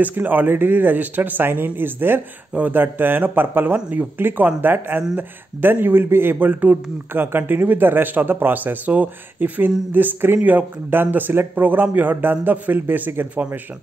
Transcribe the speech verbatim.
screen already registered sign in is there, uh, that uh, you know purple one. You click on that and then you will be able to continue with the rest of the process. So if in this screen you have done the select program, you have done the fill basic information.